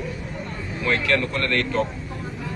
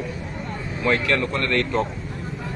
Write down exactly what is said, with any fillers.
mooy kenn ku ne day toog